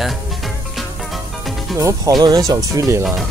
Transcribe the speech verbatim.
怎么跑到人小区里了？